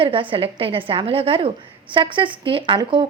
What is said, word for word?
select అయిన శ్యామల గారు సక్సెస్కి అనుకో